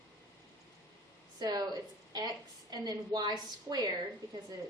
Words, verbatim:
So it's x and then y squared, because it